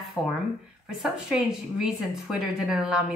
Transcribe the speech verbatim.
platform. For some strange reason, Twitter didn't allow me